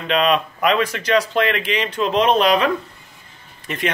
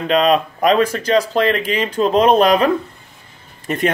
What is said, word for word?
And uh, I would suggest playing a game to about eleven. If you